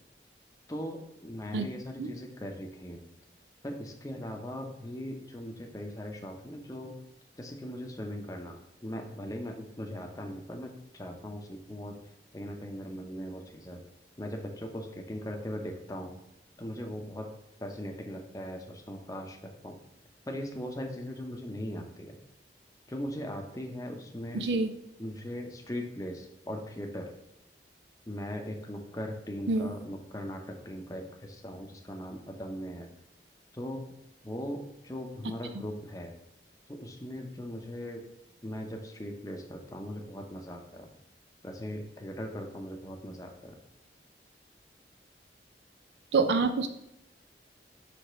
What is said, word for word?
तो मैंने ये सारी हम्म, चीज़ें कर रखी हैं। पर इसके अलावा भी जो मुझे कई सारे शौक हैं जो, जैसे कि मुझे स्विमिंग करना, मैं भले ही मैं मुझे आता नहीं पर मैं चाहता हूँ सीखूँ, और कहीं न कहीं मेरे मन में वो चीज़ है। मैं जब बच्चों को स्केटिंग करते हुए देखता हूँ तो मुझे वो बहुत फ़ैसिनेटिंग लगता है, सोचता हूँ काश कर पाऊँ। पर ये वो सारी चीज़ें जो मुझे नहीं आती है, जो मुझे आती है उसमें जी। मुझे स्ट्रीट प्लेस और थिएटर, मैं एक नुक्कड़ टीम का हम्म। नुक्कड़ नाटक टीम का एक हिस्सा हूँ जिसका नाम अदम्य है। तो वो जो हमारा अच्छा। ग्रुप है, तो उसमें जो मुझे, मैं जब स्ट्रीट प्लेस करता हूँ मुझे बहुत मज़ा आता है, वैसे थिएटर करता हूँ मुझे बहुत मज़ा आता है। तो आप